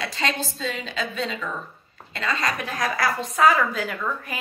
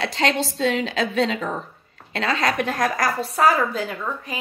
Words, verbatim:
a tablespoon of vinegar. And I happen to have apple cider vinegar